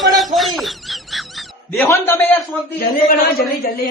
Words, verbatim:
પડે થોડી બેહોન તમે યાર શાંતિ જલ્દી બનાવો જલ્દી જલ્દી